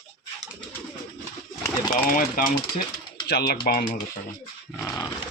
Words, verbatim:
বাবা মায়ের দাম হচ্ছে চার লাখ বাউন্ন হাজার টাকা।